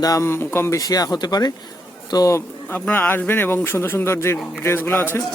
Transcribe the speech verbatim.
দাম কম বেশি হতে পারে। তো আপনারা আসবেন এবং সুন্দর সুন্দর যে ড্রেসগুলো আছে